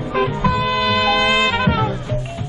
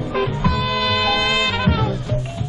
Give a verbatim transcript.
(no speech)